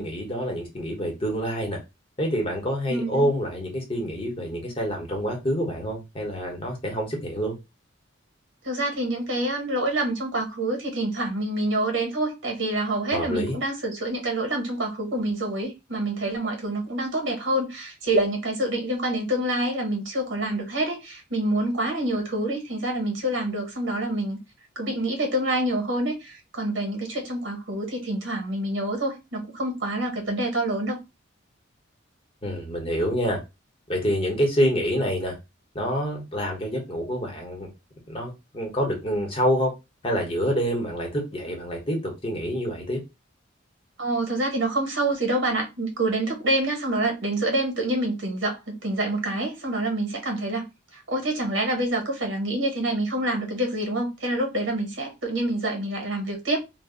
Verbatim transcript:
Nghĩ đó là những suy nghĩ về tương lai nè. Thế thì bạn có hay Ừm, ừm. ôn lại những cái suy nghĩ về những cái sai lầm trong quá khứ của bạn hông? Hay là nó sẽ hông xuất hiện luôn? Thực ra thì những cái, a, lỗi lầm trong quá khứ thì thỉnh thoảng mình mới nhớ đến thôi, tại vì là hầu hết là Hợp mình cũng lý. đang sửa chữa những cái lỗi lầm trong quá khứ của mình rồi ấy, mà mình thấy là mọi thứ nó cũng đang tốt đẹp hơn. Chỉ là những cái dự định liên quan đến tương lai ấy là mình chưa có làm được hết ấy. Mình muốn quá là nhiều thứ đi, thành ra là mình chưa làm được, xong đó là mình cứ bị nghĩ về tương lai nhiều hơn ấy. Còn về những cái chuyện trong quá khứ thì thỉnh thoảng mình mới nhớ thôi, nó cũng không quá là cái vấn đề to lớn đâu. Ừm, mình hiểu nha. Vậy thì những cái suy nghĩ này nè, nó làm cho giấc ngủ của bạn nó, ưm, có được, ừm, sâu hông? Hay là giữa đêm bạn lại thức dậy, bạn lại tiếp tục suy nghĩ như vậy tiếp? Ờ, thực ra thì nó không sâu gì đâu bạn ạ. Ừm, cứ đến thức đêm nhá, xong đó là đến giữa đêm tự nhiên mình tỉnh dậy tỉnh dậy một cái ấy, xong đó là mình sẽ cảm thấy là "Ôi, thế chẳng lẽ là bây giờ cứ phải là nghĩ như thế này mình không làm được cái việc gì, đúng không?" Thế là lúc đấy là mình sẽ tự nhiên mình dậy mình lại làm việc tiếp.